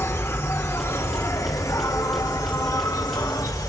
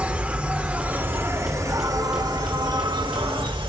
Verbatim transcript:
(no speech)